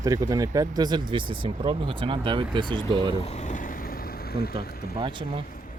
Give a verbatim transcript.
три один п'ять дизель, двісті сім пробігу, ціна дев'ять тисяч доларів. Контакти бачимо.